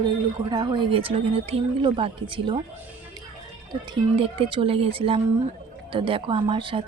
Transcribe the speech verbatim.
এগুলো ঘোরা হয়ে গেছিলো, কিন্তু থিমগুলো বাকি ছিল। তো থিম দেখতে চলে গেছিলাম। তো দেখো আমার সাথে